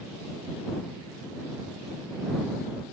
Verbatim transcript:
(no speech)